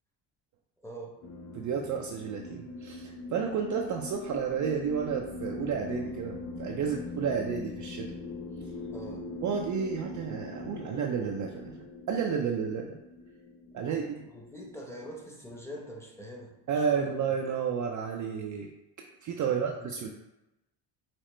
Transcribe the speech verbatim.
اه. فيديوهات رقص جيلاتين. فانا كنت افتح الصفحه العراقيه دي وانا في اولى اعدادي كده، في اجازه اولى اعدادي في الشتاء، اه. واقعد ايه اقعد اقول لا لا لا لا لا لا لا لا لا لا، الاقي. في تغيرات فسيولوجية انت مش فاهمها. آه الله ينور عليك، في تغيرات فسيولوجية.